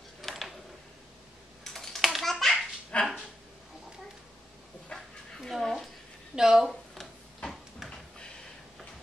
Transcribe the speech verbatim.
Huh? No. No.